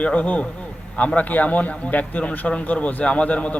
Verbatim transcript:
আমরা কি এমন ব্যক্তির অনুসরণ করব যে আমাদের মতো